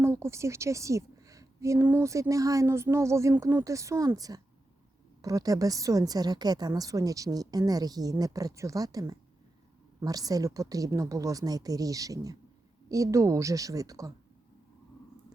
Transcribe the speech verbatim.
помилку всіх часів. Він мусить негайно знову вімкнути сонце. Проте без сонця ракета на сонячній енергії не працюватиме. Марселю потрібно було знайти рішення. І дуже швидко.